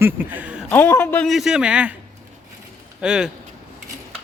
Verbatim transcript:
เอาเบิ่งซื่อๆแหมเออ